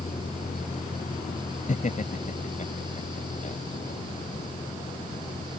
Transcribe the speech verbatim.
(no speech)